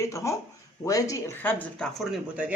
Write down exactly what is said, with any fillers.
اهو. وادي الخبز بتاع فرن البوتاجاز